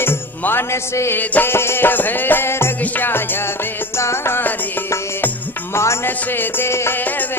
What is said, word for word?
मानसे देव रक्षाय वेतारे मानसे देव